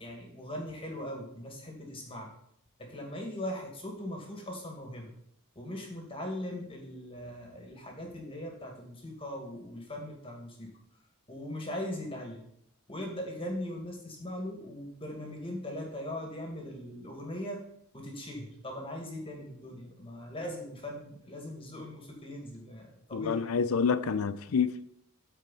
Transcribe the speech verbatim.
يعني مغني حلو أوي الناس تحب تسمعه، لكن لمّا ييجي واحد صوته ما فيهوش أصلًا موهبة، ومش متعلّم ال الحاجات اللي هي بتاعة الموسيقى والفن بتاع الموسيقى، ومش عايز يتعلّم، ويبدأ يغني والناس تسمع له وبرنامجين تلاتة يقعد يعمل الأغنية وتتشهر، طَب أنا عايز إيه تاني من الدنيا؟ ما لازم الفن لازم الذوق الموسيقي ينزل يعني والله أنا طبيعي. عايز أقول لك أنا في